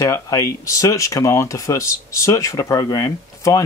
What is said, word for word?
out a search command to first search for the program, find